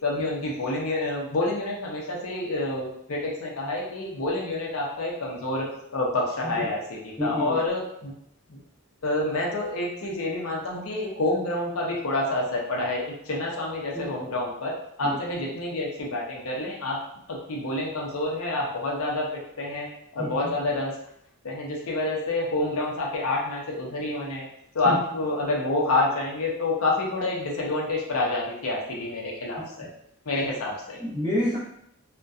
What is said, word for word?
कभी उनकी bowling you bowling unit हमेशा से अ, क्रिटिक्स ने कहा है कि बॉलिंग यूनिट आपका एक कमज़ोर अ, पक्ष रहा है आरसीबी का। जी, जी। और अ, मैं तो एक चीज़ ये भी मानता हूँ कि होम ग्राउंड का भी थोड़ा-सा असर पड़ा है। चिन्नास्वामी जैसे जी। होम ग्राउंड पर आप जी। चाहे जितनी भी अच्छी बैटिंग कर लें, आपकी बॉलिंग कमज़ोर है, आप बहुत ज़्यादा पिटते हैं और हुँ, बहुत हुँ। ज़्यादा रन्स करते हैं, जिसकी वजह से होम ग्राउंड से आपके आठ मैचेज़ उधर ही होने हैं। तो आप जी। अगर वो हार जाएँगे तो काफ़ी थोड़ा एक डिसएडवांटेज पर आ जाती थी आरसीबी मेरे खिलाफ से मेरे हिसाब से। मेरे हिसा